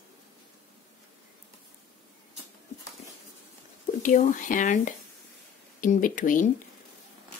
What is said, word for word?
Put your hand in between